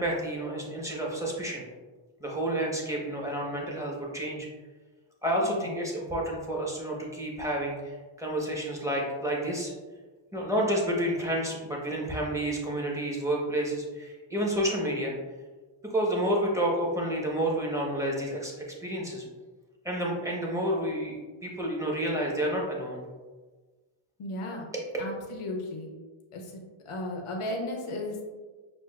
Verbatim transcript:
empathy, you know, ins- instead of suspicion. The whole landscape, you know, around mental health would change. I also think it's important for us, you know, to keep having conversations like like this. You know, not just between friends, but within families, communities, workplaces, even social media. Because the more we talk openly, the more we normalize these ex- experiences, and the and the more we people, you know, realize they are not alone. Yeah, absolutely. It's, uh, awareness is